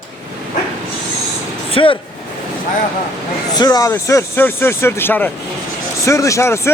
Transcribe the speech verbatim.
Sür. Sür abi sür sür sür sür dışarı. Sür dışarı sür.